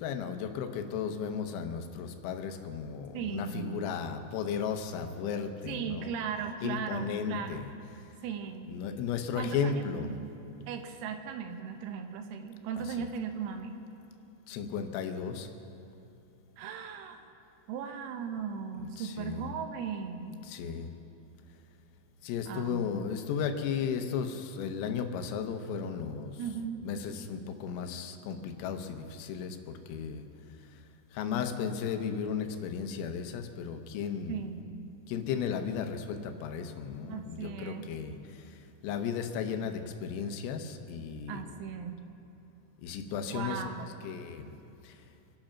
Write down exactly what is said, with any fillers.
Bueno, yo creo que todos vemos a nuestros padres como una Sí, figura poderosa, fuerte, sí, ¿no? claro, claro, claro. Imponente. Sí. Nue- nuestro ¿Cuántos años? ejemplo, Exactamente, nuestro ejemplo a seguir. ¿Cuántos años así, tenía tu mami? cincuenta y dos. ¡Wow! Sí, Súper joven. sí. Sí, Ah, estuvo, estuve aquí estos, el año pasado fueron los ujú. meses un poco más complicados y difíciles porque jamás pensé vivir una experiencia de esas, pero ¿quién, Sí, quién tiene la vida resuelta para eso, no? así Yo creo es, que la vida está llena de experiencias y, así es. y situaciones en las Wow. que